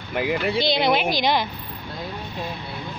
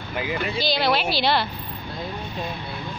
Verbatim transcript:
Mày cái gì mày quét gì nữa? Đây,